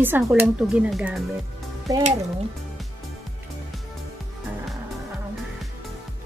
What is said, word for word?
Isang ko lang to ginagamit. Pero,